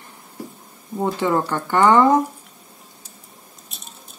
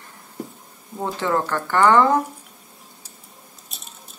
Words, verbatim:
Bútero cacao,